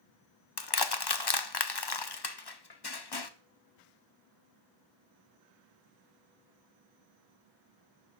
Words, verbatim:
(no speech)